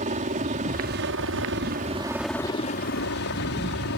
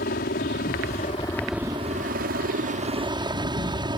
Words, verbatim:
(no speech)